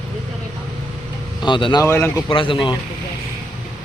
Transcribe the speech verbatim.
Oh, tanawa lang ko pras mo.